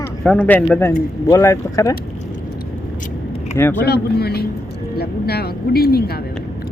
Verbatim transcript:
સોનુબેન બધા બોલાય તો ખરા. બોલો ગુડ મોર્નિંગ. એટલે ગુડ ગુડ ઇવનિંગ આવે.